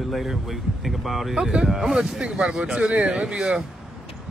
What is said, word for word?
Later, we think about it. Okay, and, uh, I'm gonna let you think about it, but until then, let me uh.